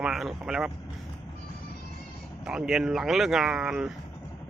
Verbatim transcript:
มาเข้ามาแล้วครับตอนเย็นหลังเลิกงาน